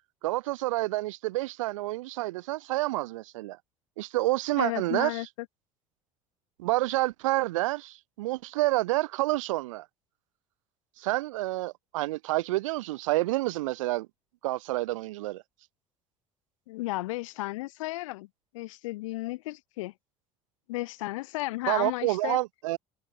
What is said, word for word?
Galatasaray'dan işte beş tane oyuncu say desen sayamaz mesela. İşte Evet, Osimhen der, maalesef. Barış Alper der, Muslera der, kalır sonra. Sen e, hani takip ediyor musun? Sayabilir misin mesela Galatasaray'dan oyuncuları? Ya beş tane sayarım. Beş dediğin nedir ki? Beş tane sayarım. Ha Tamam, ama o işte zaman e,